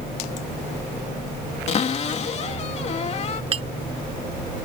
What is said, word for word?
(no speech)